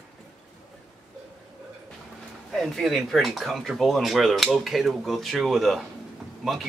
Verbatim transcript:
And feeling pretty comfortable in where they're located, we'll go through with a monkey